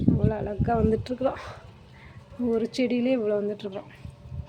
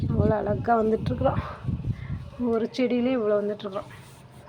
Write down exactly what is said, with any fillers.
அவ்வளோ அழகாக வந்துட்டுருக்குறோம். ஒரு செடியிலே இவ்வளோ வந்துட்டுருக்குறோம்.